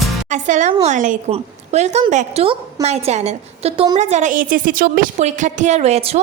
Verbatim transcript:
আসসালামু আলাইকুম, welcome back to my channel. তো তোমরা যারা এইচএসসি চব্বিশ পরীক্ষার্থীরা রয়েছো,